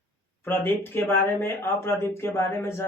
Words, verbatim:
प्रदीप्त के बारे में, अप्रदीप्त के बारे में